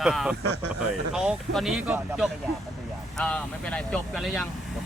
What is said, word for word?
เขาตอนนี้ก็จบเออไม่เป็นไรจบกันหรือยัง